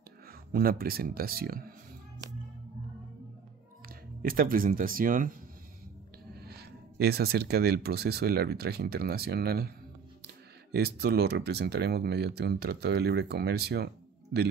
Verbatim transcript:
una presentación. Esta presentación es acerca del proceso del arbitraje internacional. Esto lo representaremos mediante un tratado de libre comercio